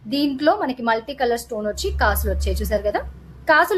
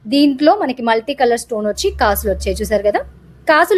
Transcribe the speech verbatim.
దీంట్లో మనకి multi colour stone వచ్చి కాసులు వచ్చాయి చూసారు కదా. కాసులు